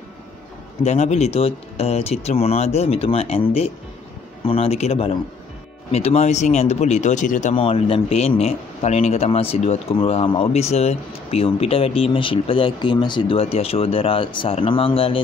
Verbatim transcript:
දැන් අපි ලිතෝ චිත්‍ර මොනවද මෙතුමා ඇන්දේ මොනවද කියලා බලමු. මෙතුමා විසින් ඇඳපු ලිතෝ චිත්‍ර තමයි ඔයාලට දැන් පේන්නේ. පළවෙනි එක තමයි සිදුවත් කුමරුව හා මව්බිසව, පියුම් පිට වැටීම, ශිල්ප දැක්වීම, සිදුවත් යශෝදරා සරණ මංගල්‍ය,